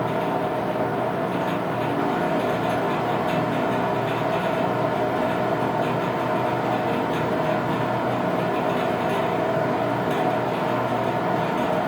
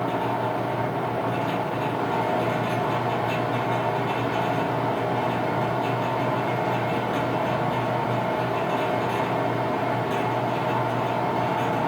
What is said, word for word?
(no speech)